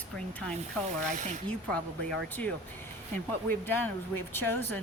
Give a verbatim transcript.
springtime color. I think you probably are too. And what we've done is we've chosen